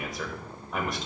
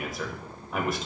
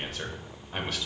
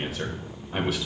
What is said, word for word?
answer. I was